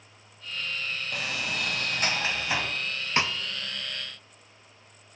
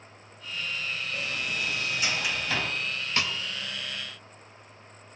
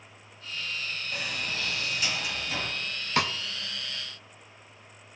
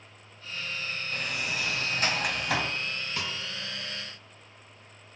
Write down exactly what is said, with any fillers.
(no speech)